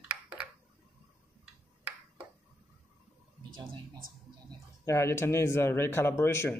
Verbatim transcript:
Yeah, it needs a recalibration.